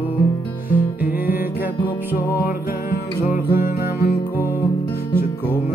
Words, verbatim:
Ik heb op zorgen, zorgen aan mijn kop. Ze komen